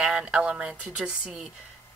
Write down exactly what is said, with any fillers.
and Element to just see